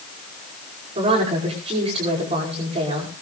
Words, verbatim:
Veronica refused to wear the bonnet and veil.